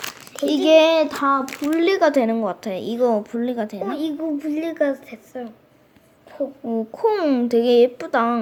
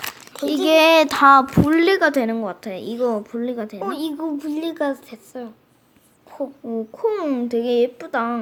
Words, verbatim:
이게 다 분리가 되는 것 같아요. 이거 분리가 되나? 어, 이거 분리가 됐어요. 콩. 오, 콩 되게 예쁘다.